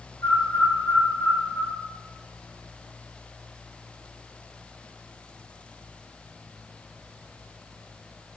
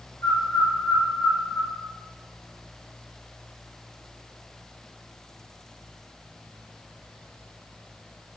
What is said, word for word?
(no speech)